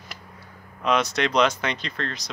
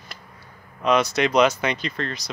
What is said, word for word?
Uh, stay blessed. Thank you for your support.